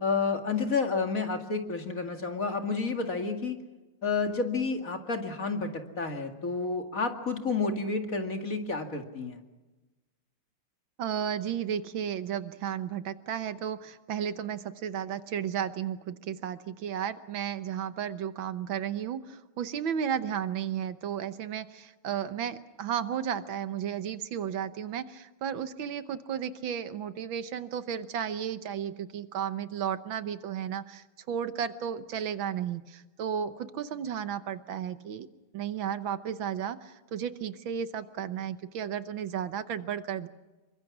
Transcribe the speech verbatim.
अ, अंततः अ, मैं आपसे एक प्रश्न करना चाहूँगा। आप मुझे ये बताइए कि अ, जब भी आपका ध्यान भटकता है, तो आप खुद को मोटिवेट करने के लिए क्या करती हैं? अ, जी देखिए, जब ध्यान भटकता है तो पहले तो मैं सबसे ज़्यादा चिढ़ जाती हूँ खुद के साथ ही कि यार मैं जहाँ पर जो काम कर रही हूँ, उसी में मेरा ध्यान नहीं है। तो ऐसे में अ, मैं हाँ, हो जाता है मुझे अजीब-सी हो जाती हूँ मैं। पर उसके लिए खुद को देखिए मोटिवेशन तो फिर चाहिए ही चाहिए क्योंकि काम में लौटना भी तो है ना, छोड़कर तो चलेगा नहीं। तो खुद को समझाना पड़ता है कि नहीं यार वापस आ जा, तुझे ठीक से ये सब करना है क्योंकि अगर तूने ज़्यादा गड़बड़ कर